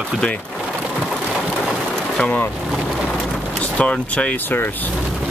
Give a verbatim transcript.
today. Come on. Storm chasers.